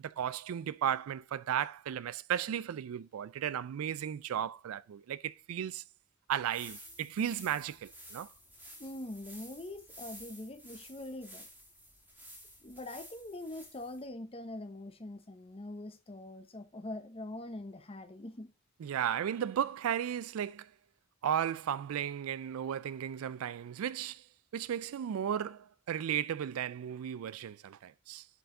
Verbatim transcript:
the costume department for that film, especially for the Yule Ball, did an amazing job for that movie. Like it feels alive. It feels magical, you know? Hmm, the movies, uh, they did it visually well. But I think they missed all the internal emotions and nervous thoughts of uh, Ron and Harry. Yeah, I mean the book carries like all fumbling and overthinking sometimes, which which makes him more relatable than movie version sometimes.